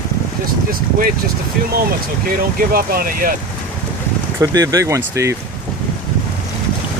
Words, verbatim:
Just, just wait just a few moments, okay? Don't give up on it yet. Could be a big one, Steve.